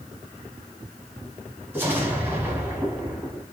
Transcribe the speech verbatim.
(no speech)